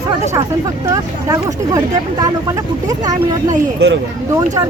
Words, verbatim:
शासन फक्त त्या गोष्टी घडते पण त्या लोकांना कुठेच न्याय मिळत नाहीये. दोन चार